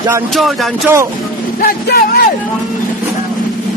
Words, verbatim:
忍住，忍住，忍住，哎！